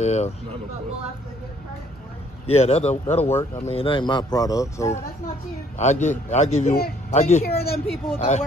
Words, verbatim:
Yeah. Yeah, that'll that'll work. I mean, it ain't my product, so no, that's not you. I get I give you Take I get care of them people that I, work.